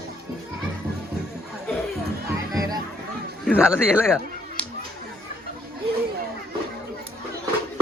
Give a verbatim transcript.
झालं ते गेलं का?